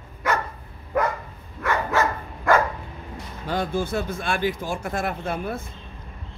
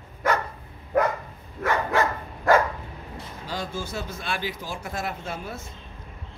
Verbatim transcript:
Mana do'stlar, biz obyektning orqa tarafidamiz.